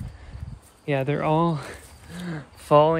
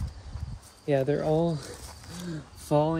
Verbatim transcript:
Yeah, they're all falling.